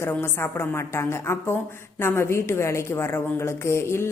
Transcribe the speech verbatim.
இருக்கிறவங்க சாப்பிட மாட்டாங்க. அப்போ நம்ம வீட்டு வேலைக்கு வர்றவங்களுக்கு இல்லை